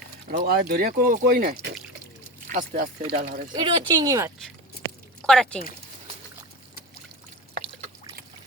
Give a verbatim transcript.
ধরিয়া কই নাই আস্তে আস্তে ডাল হারাইছে। এটা চিংড়ি মাছ, করা চিংড়ি।